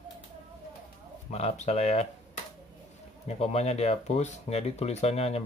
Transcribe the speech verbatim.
Maaf salah ya. Ini komanya dihapus, jadi tulisannya hanya